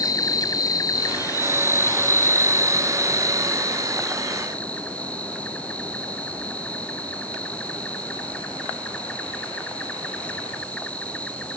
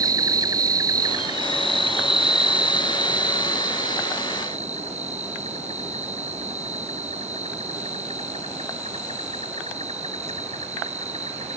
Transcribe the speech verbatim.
(no speech)